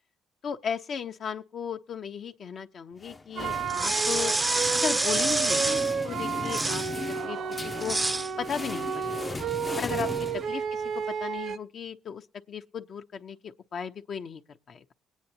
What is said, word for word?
तो ऐसे इंसान को तो मैं यही कहना चाहूँगी कि आप अगर बोलेंगे नहीं, तो देखिए आपकी तकलीफ़ किसी को पता भी नहीं पड़ेगी और अगर आपकी तकलीफ़ किसी को पता नहीं होगी, तो उस तकलीफ़ को दूर करने के उपाय भी कोई नहीं कर पाएगा।